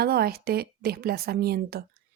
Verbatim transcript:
a este desplazamiento.